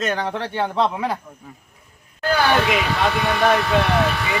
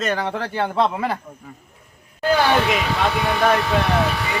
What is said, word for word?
நாங்கள் தொடர்ச்சி அந்த பார்ப்போமே. ஓகே, பார்த்தீங்கன்னா இப்போ